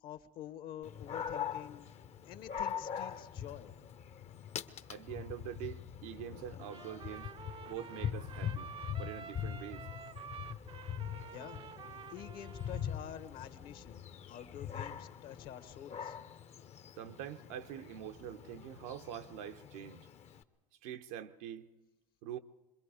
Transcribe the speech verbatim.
of over, overthinking, anything steals joy. At the end of the day, e games and outdoor games both make us happy, but in a different ways. Yeah, e-games touch our imagination, outdoor games touch our souls. Sometimes I feel emotional thinking how fast lives change. Streets empty, rooms